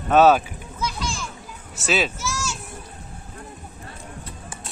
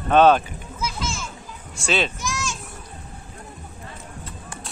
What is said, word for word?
هاك سير.